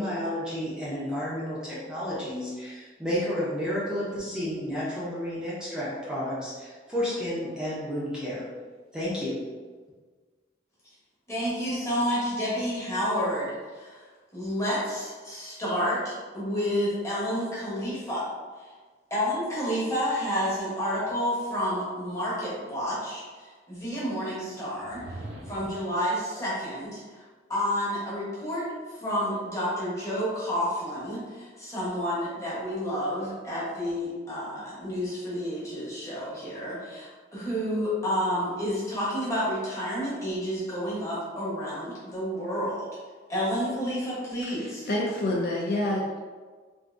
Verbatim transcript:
Biology and environmental technologies, maker of Miracle of the Sea natural marine extract products for skin and wound care. Thank you. Thank you so much, Debbie Howard. Let's start with Ellen Khalifa. Ellen Khalifa has an article from MarketWatch via Morningstar from July second on a report from Doctor Joe Coughlin, someone that we love at the uh, News for the Ages show here, who um, is talking about retirement ages going up around the world. Ellen Khalifa, please. Thanks, Linda. Yeah,